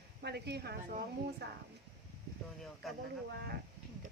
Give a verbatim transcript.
บ้านเลขที่ห้าสองหมู่สามตัวเดียวกันนะครับก็บ่รู้ว่าจะ